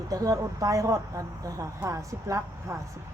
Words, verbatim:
แต่เฮือนอดปลายฮอดอันห้าสิบลักห้าสิบ